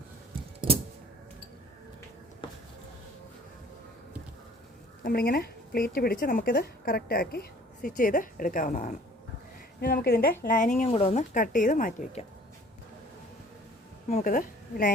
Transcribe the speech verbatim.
നമ്മളിങ്ങനെ പ്ലേറ്റ് പിടിച്ച് നമുക്കിത് കറക്റ്റാക്കി സ്റ്റിച്ച് ചെയ്ത് എടുക്കാവുന്നതാണ്. ഇനി നമുക്കിതിൻ്റെ ലൈനിങ്ങും കൂടെ ഒന്ന് കട്ട് ചെയ്ത് മാറ്റി വയ്ക്കാം. നമുക്കിത്